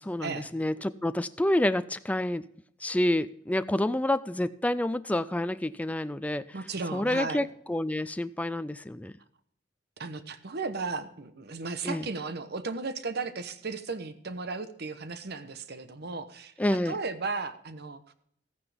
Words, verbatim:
そうなんでええ。すね。ちょっと私トイレが近いし、ね、子供もだって絶対におむつは替えなきゃいけないので、もちろん、それがはい。結構ね、心配なんですよね。あの、例えば、ん、ま、さっきええ。のあの、お友達か誰か知ってる人に言ってもらうっていう話なんですけれども、ええ。例えば、あの